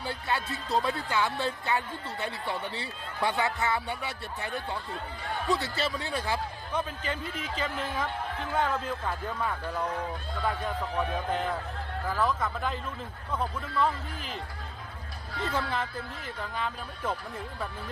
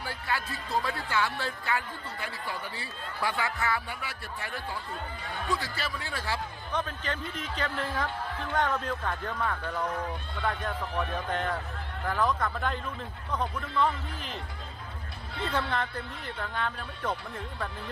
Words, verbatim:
ในการชิงตัวไปที่สามในการขึ้นสู่ไทยลีกสองตอนนี้ปราสาทคามนั้นได้เก็บชัยได้สองศูนย์พูดถึงเกมวันนี้เลยครับก็เป็นเกมที่ดีเกมหนึ่งครับครึ่งแรกเรามีโอกาสเยอะมากแต่เราก็ได้แค่สกอร์เดียวแต่แต่เราก็กลับมาได้อีกลูกหนึ่งก็ขอบคุณน้องๆที่ที่ทำงานเต็มที่แต่งานมันยังไม่จบมันอยู่แบบนึง